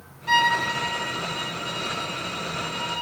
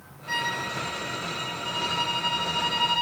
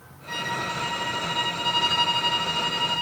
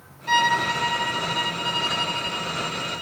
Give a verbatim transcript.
(no speech)